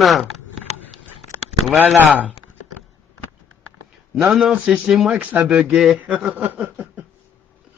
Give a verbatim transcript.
Voilà. Non, non, c'est chez moi que ça buguait.